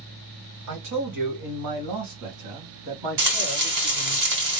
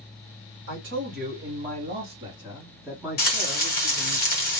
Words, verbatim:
I told you in my last letter that my fur was beginning